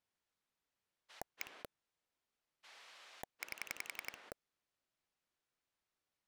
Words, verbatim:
(no speech)